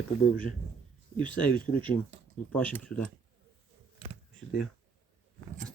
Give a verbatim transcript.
побив вже. І все, і відкручуємо, пашемо сюди. Сюди.